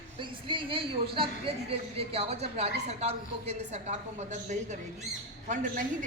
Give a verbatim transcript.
तो इसलिए ये योजना धीरे धीरे धीरे क्या होगा, जब राज्य सरकार उनको केंद्र सरकार को मदद नहीं करेगी, फंड नहीं